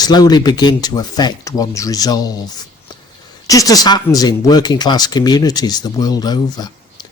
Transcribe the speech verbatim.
slowly begin to affect one's resolve, just as happens in working class communities the world over.